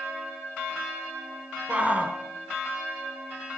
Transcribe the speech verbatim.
Fuck!